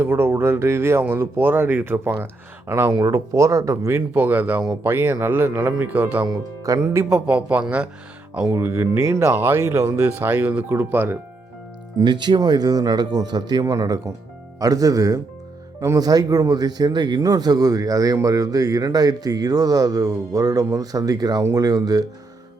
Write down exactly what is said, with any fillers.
கூட உடல் ரீதியாக அவங்க வந்து போராடிக்கிட்டு இருப்பாங்க. ஆனால் அவங்களோட போராட்டம் வீண் போகாது. அவங்க பையன் நல்ல நிலைமைக்கு வரது அவங்க கண்டிப்பாக பார்ப்பாங்க. அவங்களுக்கு நீண்ட ஆயுளை வந்து சாய் வந்து கொடுப்பாரு. நிச்சயமாக இது வந்து நடக்கும், சத்தியமாக நடக்கும். அடுத்தது நம்ம சாய் குடும்பத்தை சேர்ந்த இன்னொரு சகோதரி அதே மாதிரி வந்து இரண்டாயிரத்தி இருபதாவது வருடம் வந்து சந்திக்கிறேன். அவங்களையும் வந்து